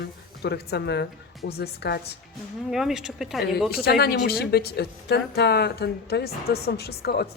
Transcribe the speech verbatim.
który chcemy uzyskać. Mhm, ja mam jeszcze pytanie, bo tutaj ściana nie widzimy... musi być, ten, ta, ten, to, jest, to są wszystko od,